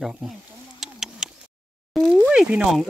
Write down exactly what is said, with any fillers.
ดอกอุ้ยพี่น้อง